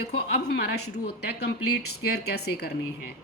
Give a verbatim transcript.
देखो अब हमारा शुरू होता है कंप्लीट स्क्वायर कैसे करने हैं।